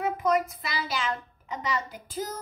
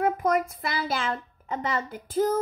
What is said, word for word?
Reports found out about the two